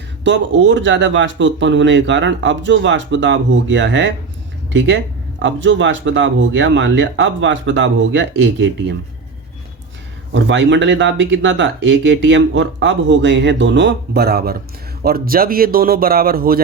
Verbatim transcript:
तो अब और ज़्यादा वाष्प उत्पन्न होने के कारण अब जो वाष्प दाब हो गया है, ठीक है, अब जो वाष्प दाब हो गया, मान लिया अब वाष्प दाब हो गया एक एटीएम और वायुमंडलीय दाब भी कितना था, एक एटीएम, और अब हो गए हैं दोनों बराबर। और जब ये दोनों बराबर हो जाए